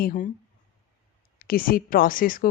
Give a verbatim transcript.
हूँ किसी प्रोसेस को